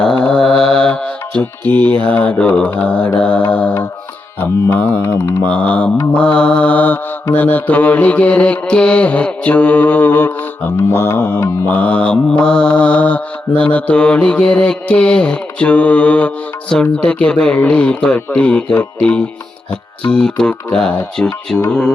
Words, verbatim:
চুকি হাড়ো ಹಾಡಾ ಅಮ್ಮ ಅಮ್ಮ ಅಮ್ಮ ನನ್ನ ತೋಳಿಗೆ ರೆಕ್ಕೆ ಹಚ್ಚು ಅಮ್ಮ ಅಮ್ಮ ಅಮ್ಮ ನನ್ನ ತೋಳಿಗೆ ರೆಕ್ಕೆ ಹಚ್ಚು ಸೊಂಟಕ್ಕೆ ಬೆಳ್ಳಿ ಪಟ್ಟಿ ಕಟ್ಟಿ ಹಕ್ಕಿ ಪುಕ್ಕ ಚುಚ್ಚು